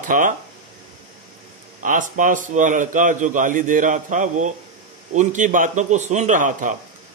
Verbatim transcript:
था। आसपास वह लड़का जो गाली दे रहा था वो उनकी बातों को सुन रहा था